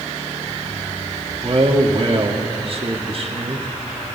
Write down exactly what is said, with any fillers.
Well, well, said the Smith.